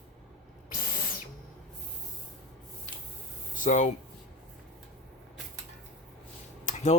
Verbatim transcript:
So, those